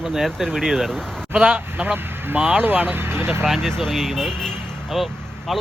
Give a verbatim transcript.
നമ്മൾ നേരത്തെ ഒരു വീഡിയോ ചെയ്തായിരുന്നു. അപ്പോൾ അതാ നമ്മുടെ മാളുവാണ് ഇതിൻ്റെ ഫ്രാഞ്ചൈസ് തുടങ്ങിയിരിക്കുന്നത്. അപ്പോൾ